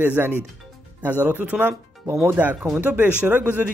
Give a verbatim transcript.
بزنید. نظراتتونم با ما در کامنت ها به اشتراک بذارید.